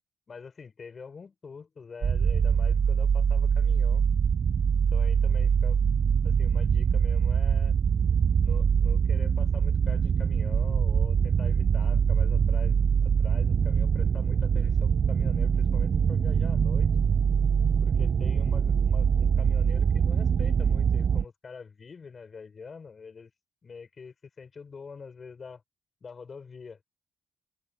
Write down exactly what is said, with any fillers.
Mas assim, teve alguns sustos, né? Ainda mais quando eu passava caminhão. Então aí também fica, assim, uma dica mesmo é não, não querer passar muito perto de caminhão ou tentar evitar, ficar mais atrás, atrás dos caminhões, prestar muita atenção pro caminhoneiro, principalmente se for viajar à noite, porque tem uma, uma, um caminhoneiro que não respeita muito, e como os caras vivem, né, viajando, eles meio que se sentem o dono, às vezes, da, da rodovia.